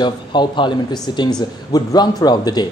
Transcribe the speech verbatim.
of how parliamentary sittings would run throughout the day.